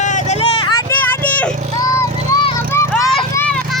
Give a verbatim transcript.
Dali, Adi, Adi. Oh, dali, over, over.